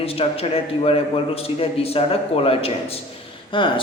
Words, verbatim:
structure at T one equal to C, that these are the polar chains. Uh,